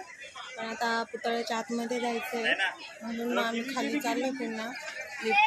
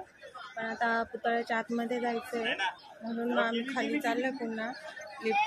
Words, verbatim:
पण आता पुतळ्याच्या आतमध्ये जायचं आहे म्हणून मग आम्ही खाली चाललो पुन्हा लिफ्ट